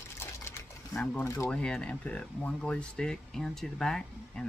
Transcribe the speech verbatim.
And I'm going to go ahead and put one glue stick into the back and